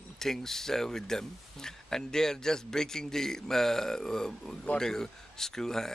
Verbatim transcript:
things uh, with them, mm. and they are just breaking the, uh, uh, the screw.